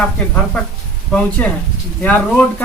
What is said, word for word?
आपके घर तक पहुंचे हैं। यहाँ रोड का